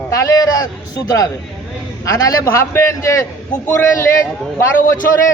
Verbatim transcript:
তাহলে এরা শুধরাবে। আর নাহলে ভাববেন যে কুকুরের লেজ বারো বছরে